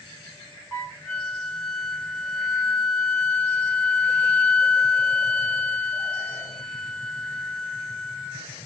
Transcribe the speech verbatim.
(no speech)